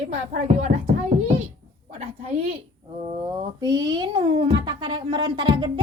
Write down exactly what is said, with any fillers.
Apalagi wadah cai, wadah cai. Oh, pinu mata karek merentara gede.